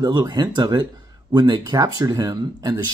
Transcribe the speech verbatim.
a little hint of it when they captured him and the